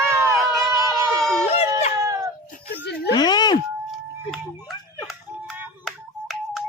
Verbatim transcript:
Hmm.